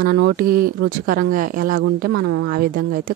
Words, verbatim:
మన నోటి రుచికరంగా ఎలాగుంటే మనం ఆ విధంగా అయితే